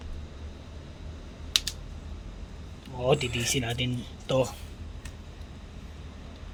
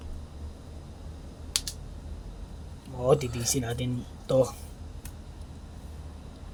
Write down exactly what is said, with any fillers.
O, titisin natin to.